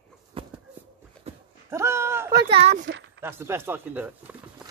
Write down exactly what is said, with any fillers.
Ta-da! Well done. That's the best I can do it.